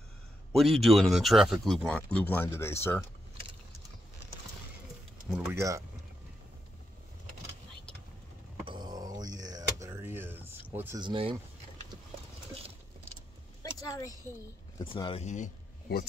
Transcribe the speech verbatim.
What are you doing in the traffic loop line, loop line today, sir? What do we got? Oh, yeah, there he is. What's his name? It's not a he. It's not a he? What's